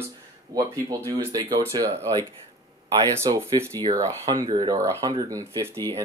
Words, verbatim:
what people do is they go to like I S O fifty or one hundred or one hundred fifty, and